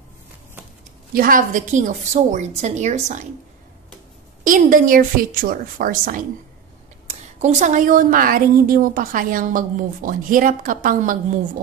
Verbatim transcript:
You have the King of Swords, an air sign. In the near future, for sign. Kung sa ngayon, maaaring hindi mo pa kayang mag-move on, hirap ka pang mag-move on.